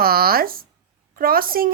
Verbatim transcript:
was crossing